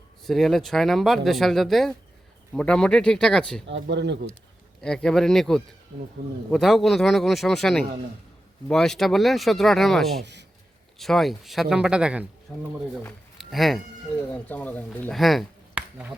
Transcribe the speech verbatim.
সিরিয়ালের ছয় নাম্বার দেশাল জাতের, মোটামুটি ঠিকঠাক আছে, একবারে নিখুঁত, একেবারে নিখুঁত, কোথাও কোনো ধরনের কোনো সমস্যা নেই। বয়সটা বললেন সতেরো আঠারো মাস। ছয় সাত নাম্বারটা দেখান। হ্যাঁ হ্যাঁ